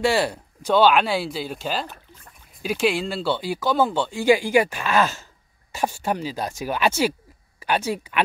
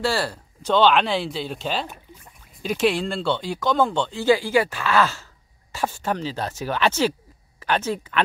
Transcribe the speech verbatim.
근데 저 안에 이제 이렇게 이렇게 있는 거, 이 검은 거, 이게 이게 다 탑스타입니다. 지금 아직 아직 안